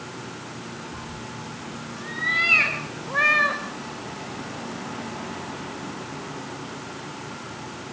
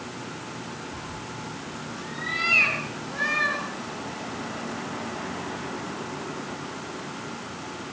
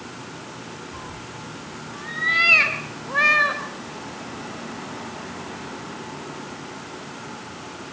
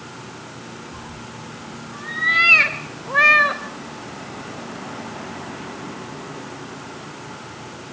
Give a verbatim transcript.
(no speech)